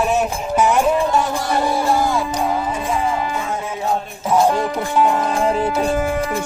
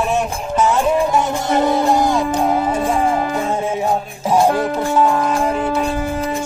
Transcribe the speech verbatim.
Hare Krishna, Hare Krishna.